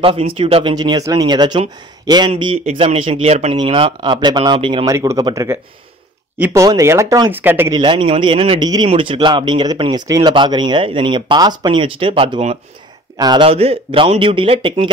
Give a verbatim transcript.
Of institute of இன்ஜினியர்ஸில் நீங்கள் ஏதாச்சும் A and B examination clear பண்ணிங்கன்னா அப்ளை பண்ணலாம் அப்படிங்கிற மாதிரி கொடுக்கப்பட்டிருக்கு. இப்போ இந்த எலக்ட்ரானிக்ஸ் கேட்டகரியில் நீங்கள் வந்து என்னென்ன டிகிரி முடிச்சிருக்கலாம் அப்படிங்கிறது இப்போ நீங்கள் ஸ்க்ரீனில் பார்க்குறீங்க. இதை நீங்கள் பாஸ் பண்ணி வச்சுட்டு பார்த்துக்கோங்க. அதாவது கிரவுண்ட் டியூட்டியில் டெக்னிக்கல்